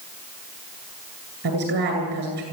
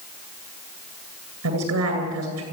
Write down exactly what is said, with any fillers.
Tam jest klar,